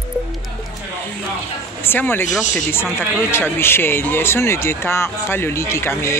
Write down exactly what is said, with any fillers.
Siamo alle grotte di Santa Croce a Bisceglie, sono di età paleolitica media.